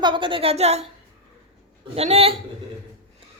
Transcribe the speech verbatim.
বাবাকে দেখা যা জানে